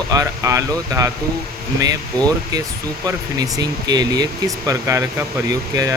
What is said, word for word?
और आलो धातु में बोर के सुपर फिनिशिंग के लिए किस प्रकार का प्रयोग किया जाता है?